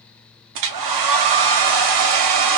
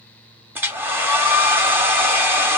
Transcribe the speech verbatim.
(no speech)